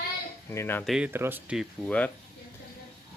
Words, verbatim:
Ini nanti terus dibuat